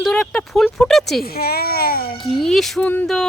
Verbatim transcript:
সুন্দর একটা ফুল ফুটেছে। হ্যাঁ, কি সুন্দর।